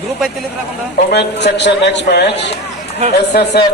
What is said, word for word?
Comment section next match. S S F